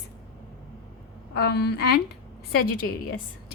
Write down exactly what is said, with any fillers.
um, and Sagittarius.